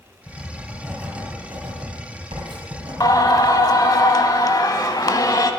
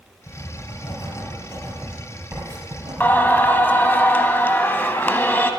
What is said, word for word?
(no speech)